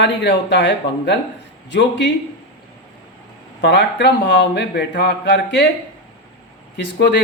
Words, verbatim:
ग्रह होता है मंगल, जो कि पराक्रम भाव में बैठा करके किसको देख